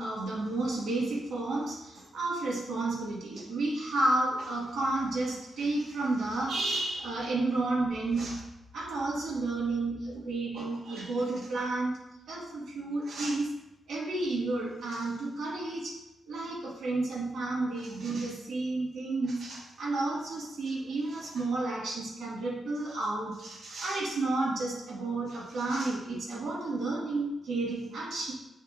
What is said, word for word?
of the most basic forms of responsibility. We have uh, can't just take from the uh, environment, and also learning, reading, uh, go to plant a few trees every year, and to courage like uh, friends and family do the same things, and also see even a small actions can ripple out. And it's not just about a planning, it's about a learning, caring, action.